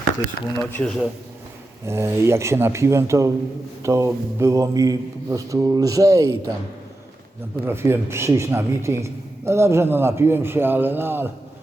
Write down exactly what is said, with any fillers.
w tej wspólnocie, że jak się napiłem, to, to było mi po prostu lżej tam. Potrafiłem przyjść na meeting. No dobrze, no napiłem się, ale no ale